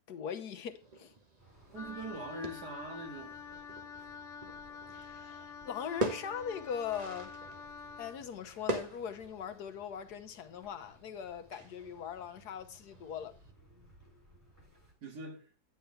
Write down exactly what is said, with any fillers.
博弈。那就跟狼人杀那种。狼人杀那个，哎，这怎么说呢？如果是你玩德州玩真钱的话，那个感觉比玩狼人杀要刺激多了。就是